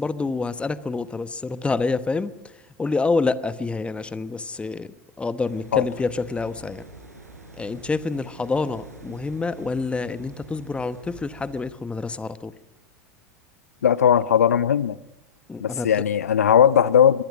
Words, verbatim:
برضو هسألك في نقطة بس رد عليا، فاهم؟ قول لي اه ولا لا فيها يعني، عشان بس اقدر نتكلم فيها بشكل اوسع يعني. يعني انت شايف ان الحضانة مهمة ولا ان انت تصبر على الطفل لحد ما يدخل مدرسة على طول؟ لا طبعا الحضانة مهمة، انا بس بت... يعني أنا هوضح دوت